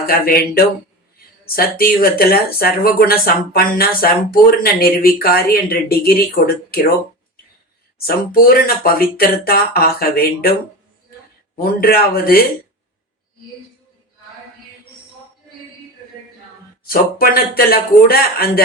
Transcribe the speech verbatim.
வேண்டும். சத்தியுகத்துல சர்வகுண சம்பன்ன சம்பூர்ண நிர்விகாரி என்று டிகிரி கொடுக்கிறோம். சம்பூர்ண பவித்திரதா ஆக வேண்டும். மூன்றாவது சொப்பனத்துல கூட அந்த